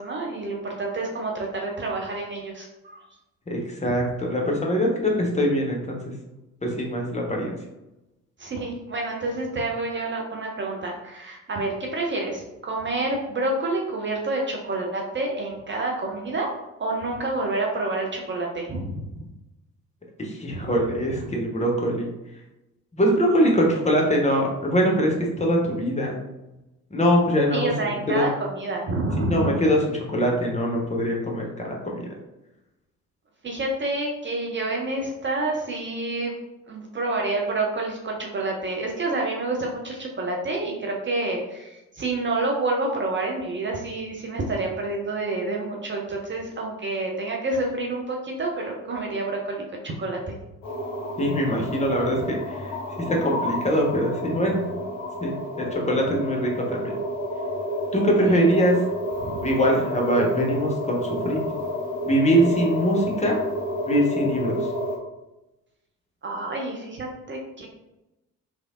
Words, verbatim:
¿no? Y lo importante es como tratar de trabajar en ellos. Exacto, la personalidad creo que estoy bien, entonces, pues sí, más la apariencia. Sí, bueno, entonces te hago yo la- una pregunta. A ver, ¿qué prefieres? ¿Comer brócoli cubierto de chocolate en cada comida o nunca volver a probar el chocolate? Híjole, es que el brócoli. Pues brócoli con chocolate no. Bueno, pero es que es toda tu vida. No, pues ya Sí, o no, sea, me en cada quedo. comida. Sí, no, me quedo sin chocolate, no, no podría comer cada comida. Fíjate que yo en esta sí probaría el brócoli con chocolate. Es que, o sea, a mí me gusta mucho el chocolate y creo que si no lo vuelvo a probar en mi vida, sí, sí me estaría perdiendo de, de mucho. Entonces, aunque tenga que sufrir un poquito, pero comería brócoli con chocolate. Sí, me imagino, la verdad es que sí está complicado, pero sí, bueno, sí, el chocolate es muy rico también. ¿Tú qué Sí. preferirías? Igual, a ver, venimos con sufrir. ¿Vivir sin música? ¿Vivir sin libros? Ay, fíjate que